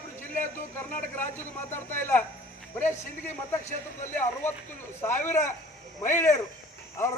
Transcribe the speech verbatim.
ಜಿಲ್ಲೆಯದ್ದು ಕರ್ನಾಟಕ ರಾಜ್ಯದ ಮಾತಾಡ್ತಾ ಇಲ್ಲ, ಬರೀ ಸಿಂದಗಿ ಮತಕ್ಷೇತ್ರದಲ್ಲಿ ಅರವತ್ತು ಸಾವಿರ ಮಹಿಳೆಯರು